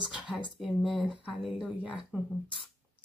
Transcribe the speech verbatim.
Christ. Amen. Hallelujah.